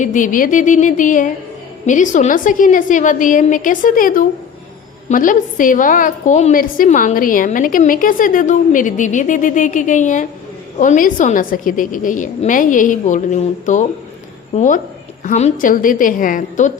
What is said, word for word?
दिव्या दीदी ने दी है, मेरी सोना सखी ने सेवा दी है, मैं कैसे दे दूँ? मतलब सेवा को मेरे से मांग रही हैं। मैंने कहा मैं कैसे दे दूँ, मेरी दिव्या दीदी दे के गई हैं और मेरी सोना सखी दे के गई है, मैं यही बोल रही हूँ। तो वो हम चल देते हैं तो